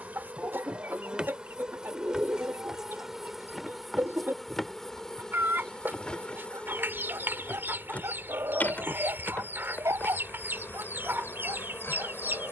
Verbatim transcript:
(no speech)